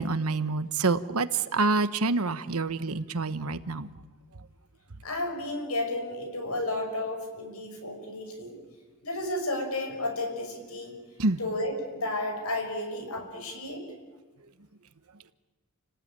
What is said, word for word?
on my mood. So, what's a genre you're really enjoying right now? I've been getting into a lot of indie folk lately. There is a certain authenticity to it that I really appreciate.